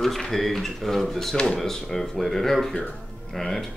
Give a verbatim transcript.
First page of the syllabus, I've laid it out here, right?